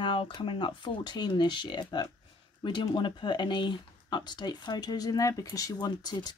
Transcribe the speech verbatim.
now coming up fourteen this year, but we didn't want to put any up-to-date photos in there because she wanted